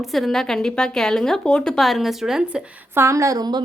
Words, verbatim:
Doubts இருந்தால் கண்டிப்பாக கேளுங்க, போட்டு பாருங்கள் ஸ்டூடெண்ட்ஸ். ஃபார்முலா ரொம்ப